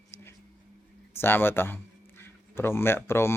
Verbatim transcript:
sao mà tao prom mẹ prom